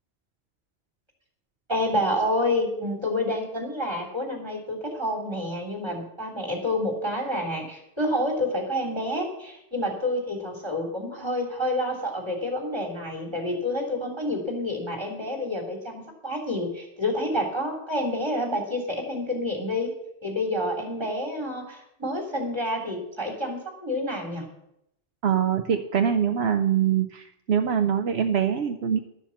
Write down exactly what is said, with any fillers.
Ê bà ơi, ừ, tôi mới đang tính là cuối năm nay tôi kết hôn nè, nhưng mà ba mẹ tôi một cái là cứ hối tôi phải có em bé. Nhưng mà tôi thì thật sự cũng hơi hơi lo sợ về cái vấn đề này, tại vì tôi thấy tôi không có nhiều kinh nghiệm mà em bé bây giờ phải chăm sóc quá nhiều. Thì tôi thấy bà có có em bé rồi đó, bà chia sẻ thêm kinh nghiệm đi. Thì bây giờ em bé ờ, mới sinh ra thì phải chăm sóc như thế nào nhỉ? Ờ, thì cái này nếu mà nếu mà nói về em bé thì tôi nghĩ